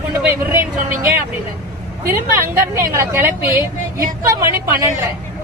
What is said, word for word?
கொண்டு போய் விடுறேன்னு சொன்னீங்க அப்படின்னு திரும்ப அங்க இருந்து எங்களை கிளப்பி இப்ப மணி பன்னெண்டு